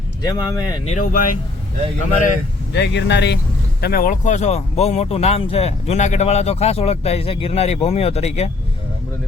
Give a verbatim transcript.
જેમાં અમે નીરવભાઈ અમારે જય ગિરનારી તમે ઓળખો છો, બહુ મોટું નામ છે જુનાગઢ વાળા તો ખાસ ઓળખતા છે ગિરનારી ભૂમિઓ તરીકે.